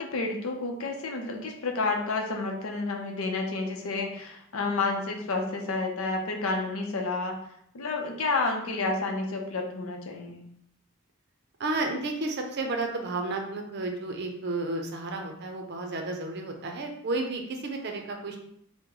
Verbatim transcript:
पीड़ितों को कैसे मतलब किस प्रकार का समर्थन हमें देना चाहिए? जैसे अ, मानसिक स्वास्थ्य सहायता या फिर कानूनी सलाह मतलब क्या उनके लिए आसानी से उपलब्ध होना चाहिए? अ, देखिए सबसे बड़ा तो भावनात्मक अ, जो एक अ, सहारा होता है वो बहुत ज़्यादा ज़रूरी होता है। कोई भी किसी भी तरह का कोई